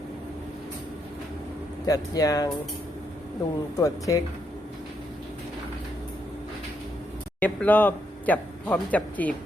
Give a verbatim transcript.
จัดยางลุงตรวจเช็คเย็บรอบจับพร้อมจับจีบ